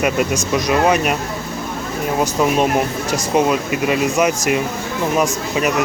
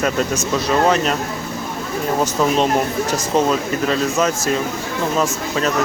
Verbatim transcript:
себе для споживання, в основному частково під реалізацію. Ну, у нас, понятне